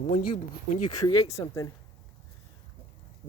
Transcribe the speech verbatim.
When you when you create something,